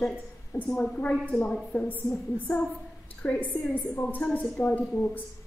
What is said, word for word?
project, and to my great delight, Phil Smith himself, to create a series of alternative guided walks